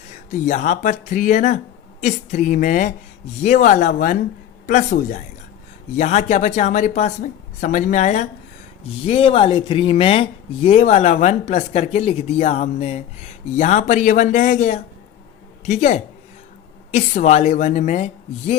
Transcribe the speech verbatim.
तो यहाँ पर थ्री है ना, इस थ्री में ये वाला वन प्लस हो जाएगा। यहाँ क्या बचा हमारे पास में, समझ में आया? ये वाले थ्री में ये वाला वन प्लस करके लिख दिया हमने, यहाँ पर ये वन रह गया, ठीक है। इस वाले वन में ये